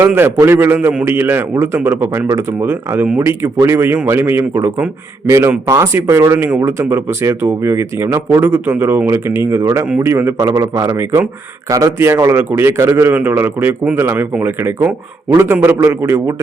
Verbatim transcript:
அந்த பொலிவிழந்த முடியில் உளுத்தம்பருப்பை பயன்படுத்தும் போது அது முடிக்கு பொலிவையும் வலிமையும் கொடுக்கும். மேலும் பாசிப்பயிரோடு நீங்கள் உளுத்தம்பருப்பு சேர்த்து உபயோகித்தீங்க அப்படின்னா பொடுகு தொந்தரவு உங்களுக்கு நீங்குவதோட முடி வந்து பளபளப்ப ஆரம்பிக்கும். கடத்தியாக வளரக்கூடிய கருகருவென்று வளரக்கூடிய கூந்தல் அமைப்பு உங்களுக்கு கிடைக்கும். உளுத்தம்பருப்பில் இருக்கக்கூடிய ஊட்ட